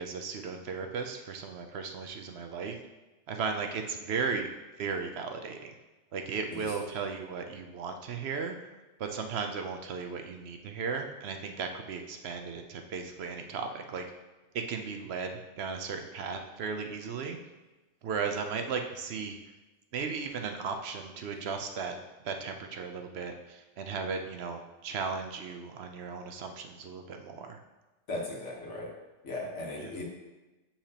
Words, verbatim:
as a pseudo-therapist for some of my personal issues in my life, I find like it's very, very validating. Like it will tell you what you want to hear, but sometimes it won't tell you what you need to hear. And I think that could be expanded into basically any topic. Like it can be led down a certain path fairly easily. Whereas I might like to see maybe even an option to adjust that that temperature a little bit and have it, you know, challenge you on your own assumptions a little bit more. That's exactly right. Yeah, and it, Yeah. it